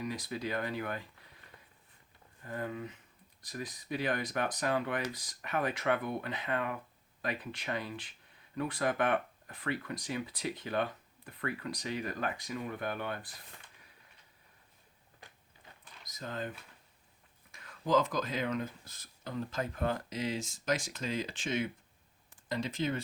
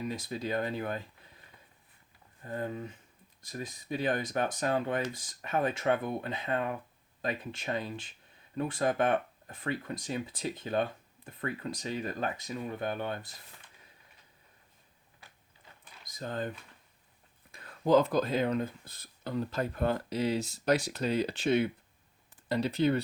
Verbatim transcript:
in this video anyway. Um, so this video is about sound waves, how they travel and how they can change, and also about a frequency in particular, the frequency that lacks in all of our lives. So what I've got here on the, on the paper is basically a tube, and if you was